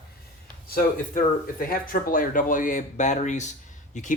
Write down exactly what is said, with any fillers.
So if they're if they have triple A or double A batteries, you keep